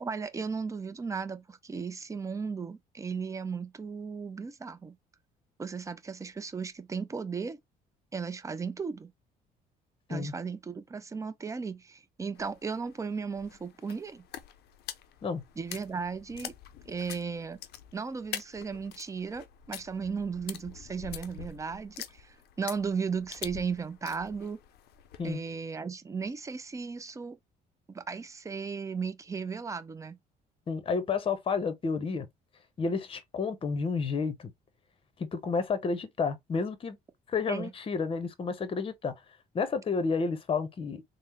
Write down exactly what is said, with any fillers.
Olha, eu não duvido nada, porque esse mundo, ele é muito bizarro. Você sabe que essas pessoas que têm poder, elas fazem tudo. Elas Sim. fazem tudo pra se manter ali. Então, eu não ponho minha mão no fogo por ninguém. Não. De verdade, é... não duvido que seja mentira, mas também não duvido que seja mesmo verdade. Não duvido que seja inventado. É... Nem sei se isso vai ser meio que revelado, né? Sim. Aí o pessoal faz a teoria e eles te contam de um jeito que tu começa a acreditar. Mesmo que seja é. mentira, né? Eles começam a acreditar. Nessa teoria aí, eles falam que